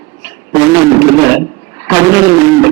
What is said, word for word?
பதினொன்றுல பதினொன்று